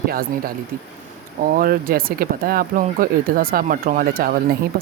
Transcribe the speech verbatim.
प्याज नहीं डाली थी। और जैसे कि पता है आप लोगों को, इर्तिज़ा साहब मटरों वाले चावल नहीं